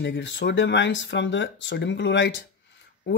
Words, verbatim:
negative sodium ions from the sodium chloride.